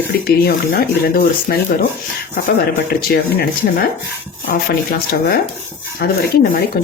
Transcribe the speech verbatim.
எப்படி தெரியும் அப்படின்னா இதுலேருந்து ஒரு ஸ்மெல் வரும். அப்போ வரப்பட்டுருச்சு அப்படின்னு நினச்சி நம்ம ஆஃப் பண்ணிக்கலாம் ஸ்டவ்வை. அது வரைக்கும் இந்த மாதிரி கொஞ்சம்